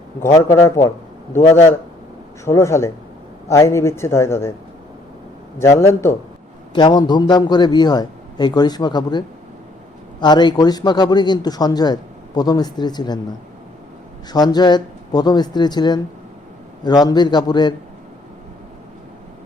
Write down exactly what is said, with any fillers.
ঘর করার পর দু হাজার ষোলো সালে আইনি বিচ্ছেদ হয় তাদের। জানলেন তো কেমন ধুমধাম করে বিয়ে হয় এই করিশ্মা কাপুরের? আর এই করিশ্মা কাপুরই কিন্তু সঞ্জয়ের প্রথম স্ত্রী ছিলেন না। সঞ্জয়ের প্রথম স্ত্রী ছিলেন রণবীর কাপুরের